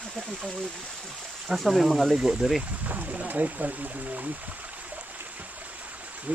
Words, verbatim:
Asa may mga ligo diri? Ay paligo.